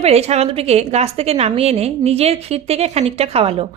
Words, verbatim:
পেরে ছাগল দুটিকে গাছ থেকে নামিয়ে এনে নিজের ক্ষীর থেকে খানিকটা খাওয়ালো।